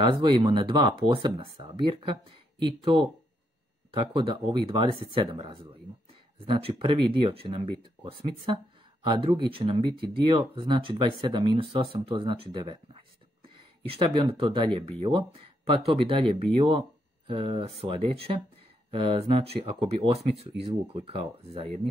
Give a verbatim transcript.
razdvojimo na dva posebna sabirka i to tako da ovih dvadeset sedam razdvojimo. Znači prvi dio će nam biti osmica, a drugi će nam biti dio, znači dvadeset sedam minus osam, to znači devetnaest. I šta bi onda to dalje bilo? Pa to bi dalje bilo e, sljedeće. E, znači ako bi osmicu izvukli kao zajednicu,